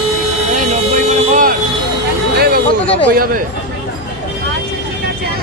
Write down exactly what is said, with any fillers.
নব্বই করে মার। নব্বই হবে।